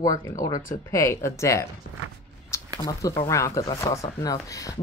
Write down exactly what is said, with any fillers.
work in order to pay a debt. I'm gonna flip around because I saw something else.